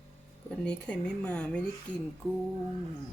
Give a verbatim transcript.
วันนี้ใครไม่มาไม่ได้กินกุ้ง